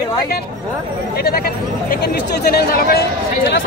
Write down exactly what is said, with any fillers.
এটা দেখেন, দেখেন নিশ্চয়ই চ্যানেল চালু করে